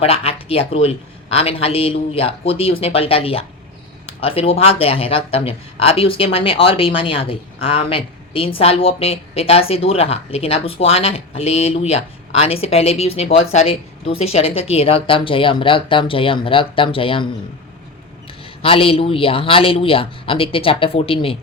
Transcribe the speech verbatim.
बड़ा एक्ट किया क्रूल, आमीन हालेलुया, खुद ही उसने पलटा लिया और फिर वो भाग गया है रक्तम। अभी उसके मन में और बेईमानी आ गई। आमीन। तीन साल वो अपने पिता से दूर रहा, लेकिन अब उसको आना है। हालेलुया। आने से पहले भी उसने बहुत सारे दूसरे षड्यंत्र किए। रक्तम जयम, रक्तम जयम, रक्तम जयम। Hallelujah, hallelujah. हम देखते चैप्टर फोर्टीन में